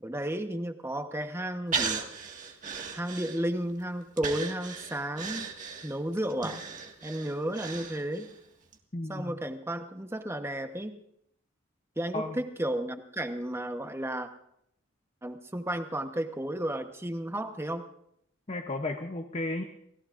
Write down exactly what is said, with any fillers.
Ở đấy hình như có cái hang gì ạ? Hang điện linh, hang tối, hang sáng, nấu rượu à? Em nhớ là như thế. Ừ. Sau một cảnh quan cũng rất là đẹp ấy. Thì anh cũng Ờ, thích kiểu ngắm cảnh mà gọi là à, xung quanh toàn cây cối rồi là chim hót thế không? nghe có vẻ cũng ok ấy.